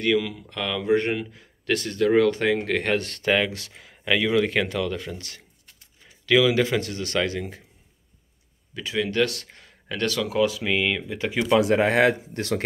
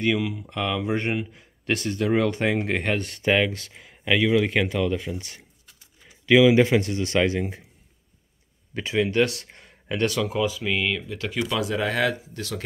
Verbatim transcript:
medium uh, version. This is the real thing. It has tags, and you really can't tell the difference. The only difference is the sizing between this and this one. Cost me, with the coupons that I had, this one